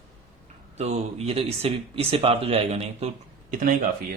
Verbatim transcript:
तो ये तो इससे भी इससे पार तो जाएगा नहीं, तो इतना ही काफ़ी है।